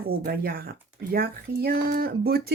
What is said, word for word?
Oh, bah, il n'y a, y a rien. Beauté.